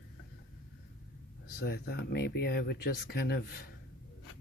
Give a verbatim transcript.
So I thought maybe I would just kind of